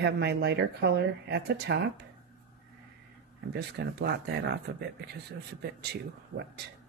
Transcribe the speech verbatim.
I have my lighter color at the top. I'm just going to blot that off a bit because it was a bit too wet.